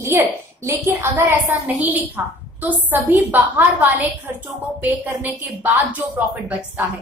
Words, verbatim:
Clear. लेकिन अगर ऐसा नहीं लिखा तो सभी बाहर वाले खर्चों को पे करने के बाद जो प्रॉफिट बचता है